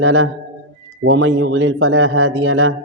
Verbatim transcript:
له ومن يضلل فلا هادي له